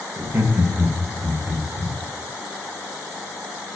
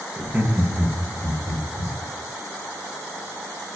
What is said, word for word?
(no speech)